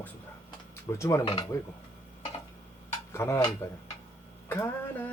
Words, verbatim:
몇 주 만에 먹는 거야 이거. 가난하니까요. 가난.